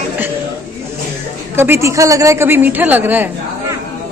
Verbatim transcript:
कभी तीखा लग रहा है, कभी मीठा लग रहा है।